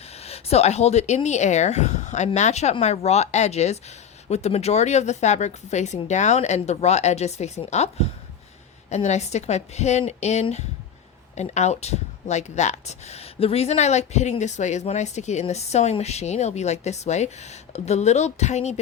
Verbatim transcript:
So I hold it in the air. I match up my raw edges with the majority of the fabric facing down and the raw edges facing up. And then I stick my pin in and out like that. The reason I like pinning this way is when I stick it in the sewing machine, it'll be like this way. The little tiny bit